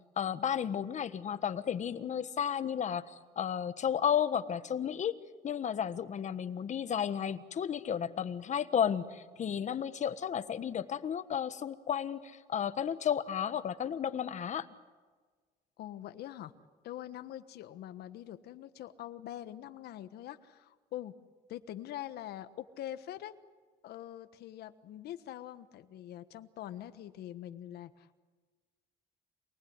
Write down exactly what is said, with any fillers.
Ờ, ba đến bốn ngày thì hoàn toàn có thể đi những nơi xa như là, ờ, châu Âu hoặc là châu Mỹ. Nhưng mà giả dụ mà nhà mình muốn đi dài ngày một chút, như kiểu là tầm hai tuần, thì năm mươi triệu chắc là sẽ đi được các nước, ơ, xung quanh, ờ, các nước châu Á hoặc là các nước Đông Nam Á ạ. Ồ vậy á hả? Eo ơi, năm mươi triệu mà mà đi được các nước châu Âu ba đến năm ngày thôi á. Ồ, thế tính ra là ok phết đấy. Ờ thì à, biết sao không? Tại vì à, trong tuần ấy thì thì mình là